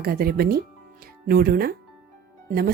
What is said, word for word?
ಹಾಗಾದರೆ ಬನ್ನಿ ನೋಡೋಣ. ನಮಸ್ಕಾರ.